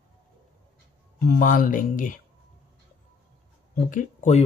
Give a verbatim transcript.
मान लेंगे। ओके, कोई